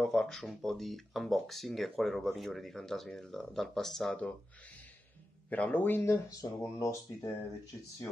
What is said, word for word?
Faccio un po' di unboxing e quale roba migliore di fantasmi del, dal passato per Halloween. Sono con un ospite d'eccezione.